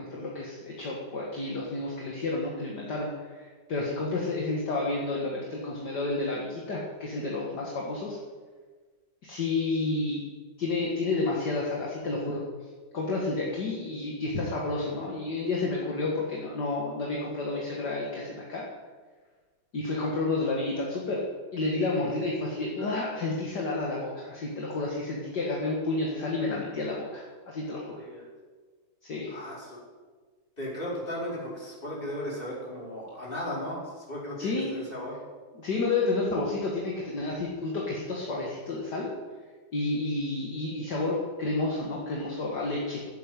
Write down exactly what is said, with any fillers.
creo que es hecho por aquí los mismos que lo hicieron, ¿no? Que lo inventaron. Pero si compras ese que estaba viendo en la revista El Consumidor, el de la abejita, que es el de los más famosos, sí tiene, tiene demasiadas, así te lo juro. Compras el de aquí y, y está sabroso, ¿no? Y un día se me ocurrió porque no, no, no había comprado mi suegra el que hacen acá. Y fui a comprar unos de la amiguita al súper. Y le di la mordida y fue así de, ¡ah! Sentí salada la boca. Así te lo juro, así sentí que agarré un puño de sal y me la metí a la boca. Así te lo juro. Sí. Ah, su- te creo totalmente porque se supone que debe de saber como a nada, ¿no? Se supone que no tiene que Sí, tener sabor. sí, no debe tener saborcito, tiene que tener así un toquecito suavecito de sal y, y, y- y sabor cremoso, ¿no? Cremoso a leche.